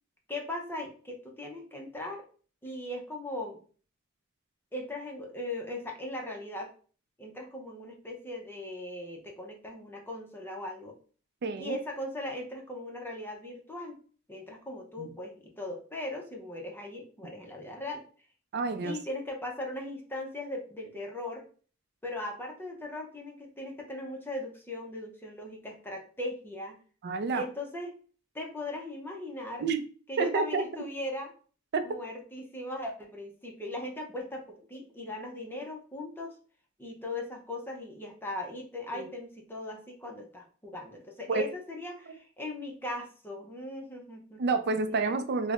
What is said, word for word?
¿Qué pasa ahí? Que tú tienes que entrar y es como, entras en, eh, o sea, en la realidad, entras como en una especie de, te conectas en una consola o algo. Y Sí. esa consola entras como en una realidad virtual, entras como tú, pues, y todo. Pero si mueres allí, mueres en la vida real. Ay, Y Dios. tienes que pasar unas instancias de, de terror, pero aparte de terror tienes que, tienes que tener mucha deducción, deducción lógica, estrategia. ¡Hala! Entonces, te podrás imaginar que yo también estuviera muertísima al principio y la gente apuesta por ti y ganas dinero, puntos y todas esas cosas y, y hasta ítem- ítems y todo así cuando estás jugando. Entonces, Pues ese sería en mi caso. no, pues estaríamos como en una